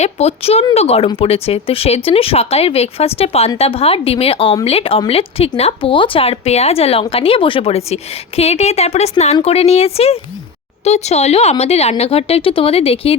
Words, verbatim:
প্রচণ্ড গরম পড়েছে, তো সেই জন্য সকালের ব্রেকফাস্টে পান্তা ভাত, ডিমের অমলেট অমলেট ঠিক না পোচ আর পেঁয়াজ আর লঙ্কা নিয়ে বসে পড়েছি। খেয়ে টেয়ে তারপরে স্নান করে নিয়েছি। তো চলো আমাদের রান্নাঘরটা একটু তোমাদের দেখিয়ে